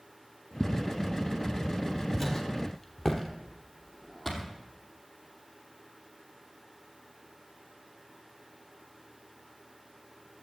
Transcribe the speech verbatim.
(no speech)